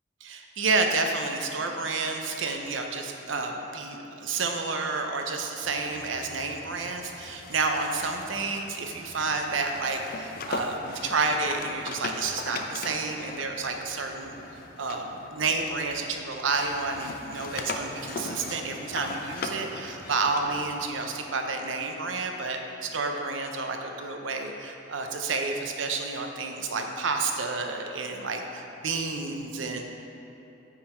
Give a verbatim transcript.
Yeah, definitely. Store brands can, you know, just, uh, be similar or just the same as name brands. Now, on some things, if you find that, like, uh, you've tried it and you're just like, "It's just not the same," and there's, like, certain, uh, name brands that you rely on and you know that's gonna be consistent every time you use it, by all means, you know, stick by that name brand, but store brands are, like, a good way, uh, to save, especially on things like pasta and, like, beans and